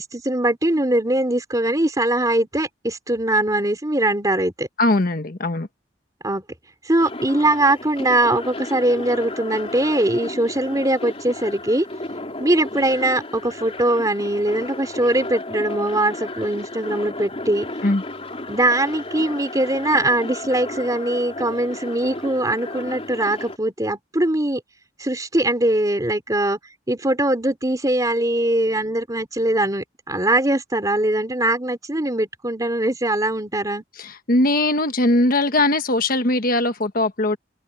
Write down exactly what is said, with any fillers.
స్థితిని బట్టి నువ్వు నిర్ణయం తీసుకోగానే ఈ సలహా అయితే ఇస్తున్నాను అనేసి మీరంటారైతే. అవునండి. అవును. ఓకే. సో, ఇలా గాకుండా ఒక్కొక్కసారి ఏం జరుగుతుందంటే, ఈ సోషల్ మీడియాకొచ్చేసరికి మీరెప్పుడైనా ఒక ఫోటో గానీ, లేదంటే ఒక స్టోరీ పెట్టడమో వాట్సాప్‌లో, ఇన్‌స్టాగ్రామ్‌లో పెట్టి, హ్మ్. దానికి మీకేదైనా ఆహ్, డిస్‌లైక్స్ గానీ, కామెంట్స్ మీకు అనుకున్నట్టు రాకపోతే, అప్పుడు మీ సృష్టి అంటే లైక్ ఈ ఫోటో వద్దు తీసేయాలి, అందరికి నచ్చలేదని అలా జేస్తారా? లేదంటే నాకు నచ్చింది నేను బెట్టుకుంటాను అనేసి అలా ఉంటారా? నేను జనరల్‌గానే సోషల్ మీడియాలో ఫోటో అప్‌లోడ్